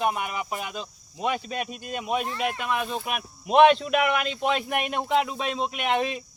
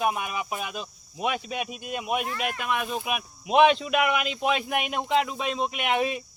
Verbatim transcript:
મારવા પડે. આ તો મોસ બેઠી હતી મોસ ઉડાય તમારા છોકરાને મોસ ઉડાડવાની પોઈસ નહીં ને હું કા દુબઈ મોકલી આવી.